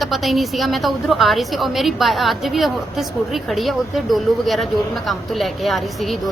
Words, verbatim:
ਤਾਂ ਪਤਾ ਹੀ ਨਹੀਂ ਸੀਗਾ। ਮੈਂ ਤਾਂ ਉਧਰੋਂ ਆ ਰਹੀ ਸੀ ਔਰ ਮੇਰੀ ਅੱਜ ਵੀ ਉੱਥੇ ਸਕੂਟਰੀ ਖੜੀ ਆ, ਉੱਥੇ ਡੋਲੂ ਵਗੈਰਾ ਜੋ ਵੀ ਮੈਂ ਕੰਮ ਤੋਂ ਲੈ ਕੇ ਆ ਰਹੀ ਸੀਗੀ।